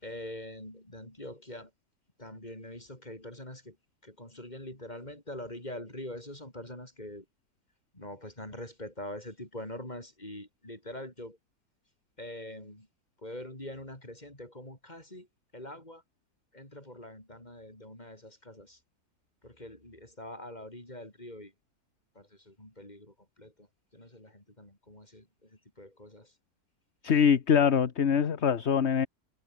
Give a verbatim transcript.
eh, de Antioquia, también he visto que hay personas que, que construyen literalmente a la orilla del río. Esos son personas que no, pues no han respetado ese tipo de normas y literal yo eh, pude ver un día en una creciente como casi el agua entra por la ventana de, de una de esas casas, porque el- estaba a la orilla del río y parce, eso es un peligro completo. Yo no sé la gente también cómo hace ese tipo de cosas. Sí, claro, tienes razón en eso.